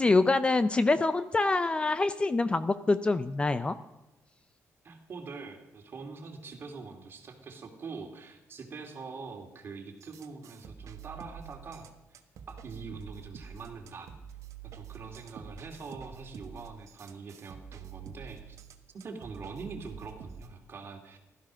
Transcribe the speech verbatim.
혹시 요가는 집에서 혼자 할 수 있는 방법도 좀 있나요? 어, 네. 저는 사실 집에서 먼저 시작했었고, 집에서 그 유튜브 보면서 좀 따라 하다가, 아, 이 운동이 좀 잘 맞는다. 좀 그런 생각을 해서 사실 요가원에 다니게 되었던 건데, 사실 저는 러닝이 좀 그렇거든요. 약간